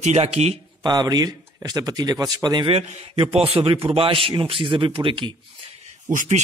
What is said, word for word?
patilha aqui para abrir, esta patilha que vocês podem ver, eu posso abrir por baixo e não preciso abrir por aqui. Os